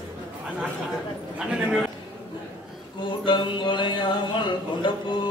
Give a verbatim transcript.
கூட்டங்கொலையாமல் கொண்ட